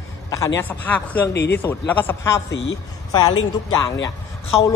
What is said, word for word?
แต่คันนี้สภาพเครื่องดีที่สุดแล้วก็สภาพสีแฟริ่งทุกอย่างเนี่ยเข้า